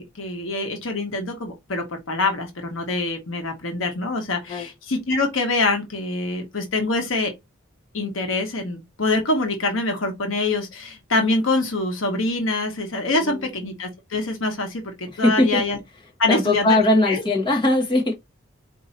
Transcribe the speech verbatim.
Que he hecho el intento como pero por palabras, pero no de mega aprender, ¿no? O sea, Claro. sí quiero que vean que, pues, tengo ese interés en poder comunicarme mejor con ellos, también con sus sobrinas, esa ellas son Mm. pequeñitas, entonces es más fácil porque todavía ellas están Tampoco estudiando en hablan al inglés. cien. Ajá, sí.